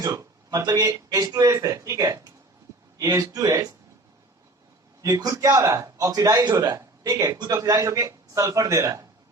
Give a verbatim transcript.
जो मतलब ये एच टू एस है, ठीक है, ये एच टू एस ये खुद क्या हो रहा है, ऑक्सीडाइज हो रहा है, ठीक है, खुद ऑक्सीडाइज होके सल्फर दे रहा है,